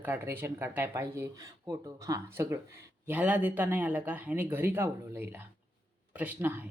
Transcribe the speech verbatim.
Card, ration card काय पाहिजे, photo, हां सगळं. ह्याला देता नाही आलं का, ह्याने घरी का बोलवलं हिला, प्रश्न आहे.